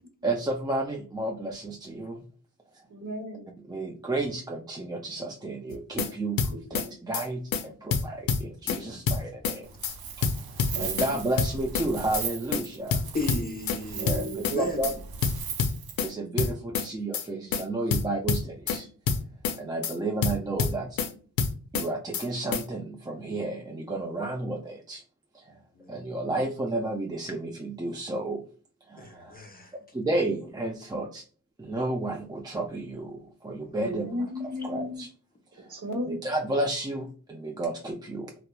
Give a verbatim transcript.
And so, mommy, more blessings to you. Amen. May grace continue to sustain you, keep you, protect, guide, and provide in Jesus' mighty name. And God bless me too. Hallelujah. Amen. Yeah, it's a beautiful to see your faces. I know your Bible studies, and I believe and I know that you are taking something from here and you're going to run with it. And your life will never be the same if you do so. Today, henceforth, no one will trouble you, for you bear the mark of Christ. May God bless you and may God keep you.